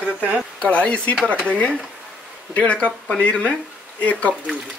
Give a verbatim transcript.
देते हैं। कढ़ाई इसी पर रख देंगे। डेढ़ कप पनीर में एक कप दूध।